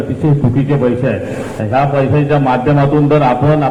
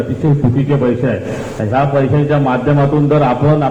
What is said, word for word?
अतिशय चुकीचे पैसे आहेत. ह्या पैशाच्या माध्यमातून जर आपण